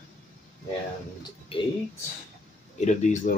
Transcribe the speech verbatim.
and eight. Eight of these little